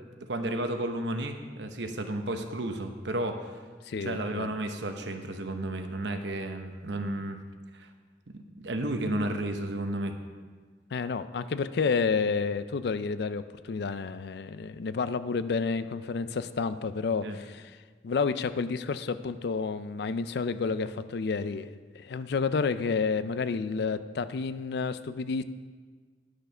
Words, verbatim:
quando è arrivato Colomani, eh, sì, è stato un po' escluso, però sì, cioè, l'avevano messo al centro secondo me, non è che... Non... È lui che non ha reso secondo me. Eh no, anche perché tu devi dare opportunità, ne, ne parla pure bene in conferenza stampa, però eh. Vlahovic ha quel discorso, appunto, hai menzionato quello che ha fatto ieri, è un giocatore che magari il tap-in stupidissimo